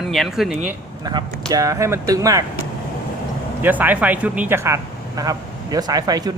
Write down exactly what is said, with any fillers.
แหงนขึ้นอย่างนี้นะครับอย่าให้มันตึงมากเดี๋ยวสายไฟชุดนี้จะขาดนะครับเดี๋ยวสายไฟชุด